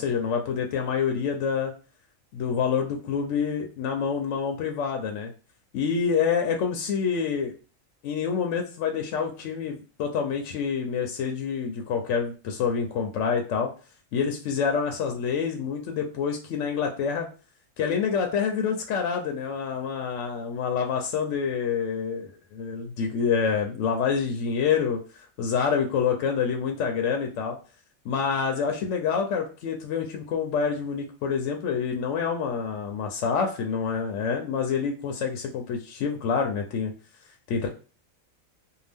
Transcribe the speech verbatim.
Ou seja, não vai poder ter a maioria da, do valor do clube na mão, numa mão privada, né? E é, é como se em nenhum momento tu vai deixar o time totalmente mercê de, de qualquer pessoa vir comprar e tal. E eles fizeram essas leis muito depois que na Inglaterra, que ali na Inglaterra virou descarado, né? Uma, uma, uma lavação de, de é, lavagem de dinheiro, os árabes colocando ali muita grana e tal. Mas eu acho legal, cara, porque tu vê um time como o Bayern de Munique, por exemplo, ele não é uma, uma S A F, não é, é, mas ele consegue ser competitivo, claro, né? Tem, tem